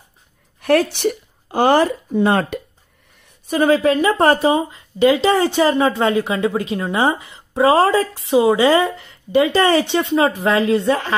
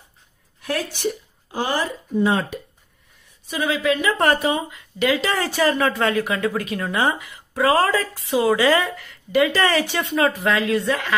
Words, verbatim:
H R naught. So நம்ம இப்ப என்ன பார்த்தோம்? delta H R naught value கண்டுபிடிக்கணும்னா products ஓட delta H F naught values